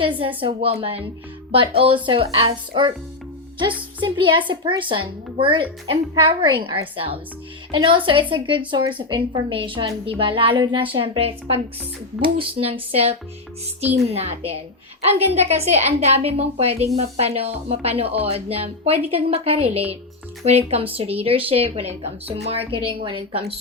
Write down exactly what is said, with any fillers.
this as a woman, but also as, or just simply as a person. We're empowering ourselves. And also, it's a good source of information, di ba? Lalo na, syempre, pag-boost ng self-esteem natin. Ang ganda kasi, ang dami mong pwedeng mapano, mapanood na pwede kang makarelate when it comes to leadership, when it comes to marketing, when it comes to